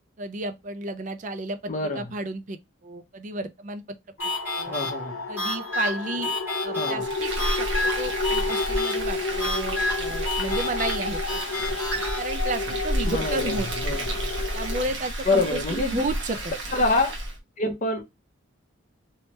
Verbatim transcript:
कधी आपण लग्नाच्या आलेल्या पत्रिका बरं. फाडून फेकतो, कधी वर्तमानपत्र फेकतो, हां, हां, हां. कधी फाइली अ, हां. प्लास्टिक शक्यतो कंपोस्टिंगमध्ये वापरणं अ, म्हणजे मनाई आहे प्लास्टिक. कारण प्लास्टिकचं विघटन बरोबर, होत नाही. बरोबर. त्यामुळे त्याचं बरोबर, कंपोस्टिंग म्हणजे होऊच शकत नाही. ते पण